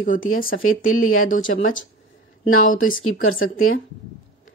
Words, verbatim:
होती है। सफेद तिल लिया है दो चम्मच, ना हो तो स्किप कर सकते हैं।